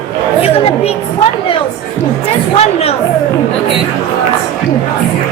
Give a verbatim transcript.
You're gonna pick one nose. Just one nose. Okay.